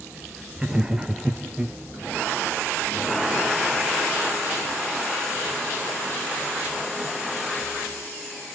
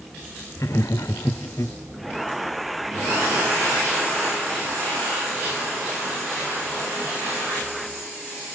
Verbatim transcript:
(no speech)